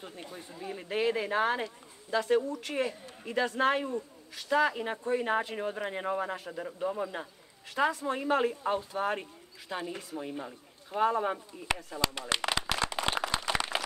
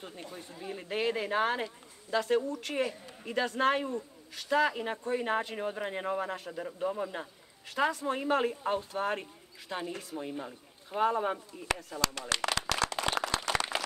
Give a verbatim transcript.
koji su bili dede i nane, da se uče i da znaju šta i na koji način je odbranjena ova naša domovina, šta smo imali, a u stvari šta nismo imali. Hvala vam i eselamu alejkum.